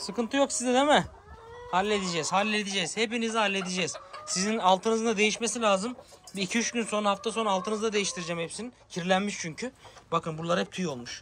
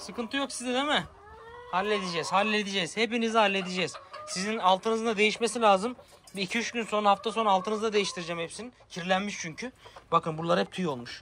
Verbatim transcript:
Sıkıntı yok sizde değil mi? Halledeceğiz, halledeceğiz. Hepinizi halledeceğiz. Sizin altınızın da değişmesi lazım. iki üç gün sonra, hafta sonu altınızı da değiştireceğim hepsini. Kirlenmiş çünkü. Bakın buralar hep tüy olmuş.